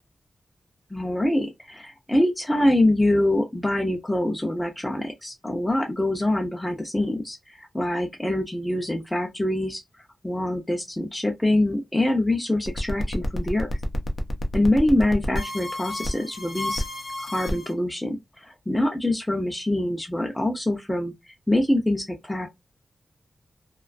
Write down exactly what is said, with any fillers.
All right. Anytime you buy new clothes or electronics, a lot goes on behind the scenes, like energy used in factories, long distance shipping, and resource extraction from the earth. And many manufacturing processes release carbon pollution, not just from machines, but also from making things like